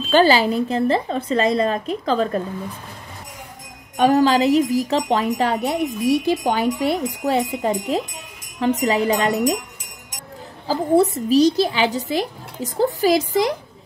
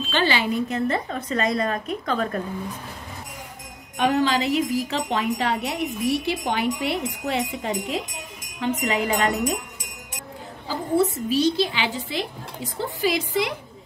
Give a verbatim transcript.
कर लाइनिंग के अंदर और सिलाई लगा के कवर कर लेंगे इसको। अब हमारा ये वी का पॉइंट आ गया, इस वी के पॉइंट पे इसको ऐसे करके हम सिलाई लगा लेंगे। अब उस वी के एज से इसको फिर से